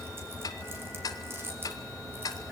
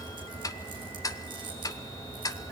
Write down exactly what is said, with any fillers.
(no speech)